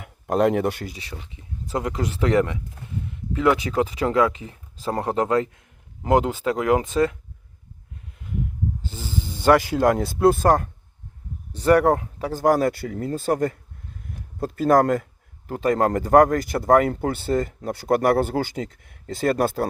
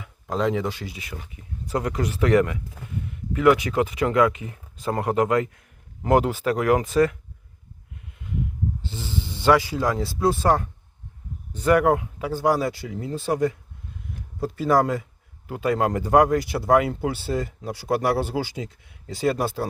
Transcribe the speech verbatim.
palenie do sześćdziesiątki. Co wykorzystujemy? Pilocik od wciągarki samochodowej, moduł sterujący, zasilanie z plusa, zero tak zwane, czyli minusowy. Podpinamy. Tutaj mamy dwa wyjścia, dwa impulsy, na przykład na rozrusznik jest jedna strona